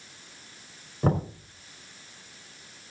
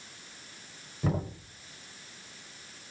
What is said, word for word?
(no speech)